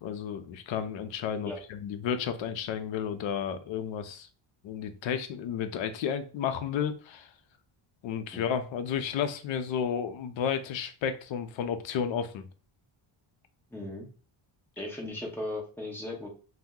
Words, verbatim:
Also ich kann entscheiden, ob Ja. ich in die Wirtschaft einsteigen will oder irgendwas in die Technik mit I T ein- machen will. Und Mhm. ja, also ich lasse mir so ein breites Spektrum von Optionen offen. Mhm. Den finde ich aber, finde ich sehr gut.